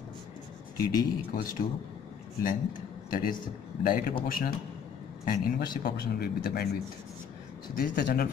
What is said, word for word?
T D equals to length, that is directly proportional, and inversely proportional will be the bandwidth. So this is the general